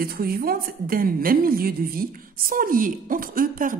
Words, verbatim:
Les êtres vivants d'un même milieu de vie sont liés entre eux par